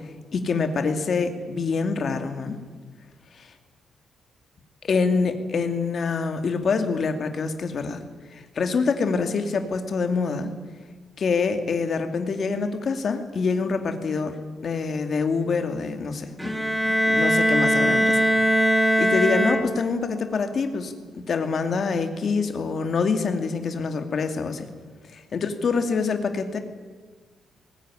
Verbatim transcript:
y que me parece bien raro, ¿no? En, en, uh, y lo puedes googlear para que veas que es verdad. Resulta que en Brasil se ha puesto de moda que eh, de repente lleguen a tu casa y llegue un repartidor de, de Uber o de, no sé, no sé qué más habrá en Brasil. Y te digan, no, pues tengo un paquete para ti, pues te lo manda a X, o no dicen, dicen que es una sorpresa o así. Entonces tú recibes el paquete